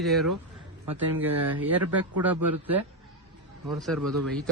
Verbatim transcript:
ಮತ್ತೆ ನಿಮ್ಗೆ air bag ಕೂಡ ಬರುತ್ತೆ ನೋಡ್ತಾ ಇರ್ಬೋದು.